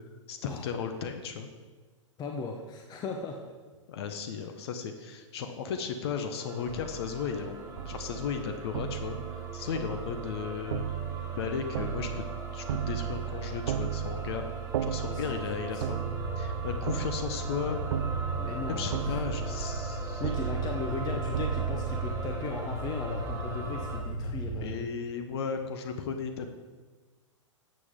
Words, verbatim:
Starter all time, tu vois. Pas moi. Ah si, alors ça c'est... Genre, en fait, je sais pas, genre son regard, ça se voit, il est en... Genre, ça se voit, il a de l'aura, tu vois. Ça se voit, il est en mode... Euh... Balek, euh, moi je peux, je peux te détruire quand je veux, tu vois, de son regard. Genre, son regard, il a, il a pas... La confiance en soi... Mais non. Même, je sais pas, genre... Mec, il incarne le regard du gars qui pense qu'il peut te taper en un v un alors qu'en pour de vrai, il se fait détruire. Et moi, quand je le prenais, il tape...